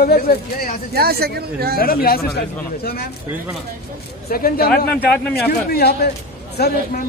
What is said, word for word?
क्या second madam यहाँ से sir ma'am second chart ma'am chart ma'am यहाँ पे सर एक मैम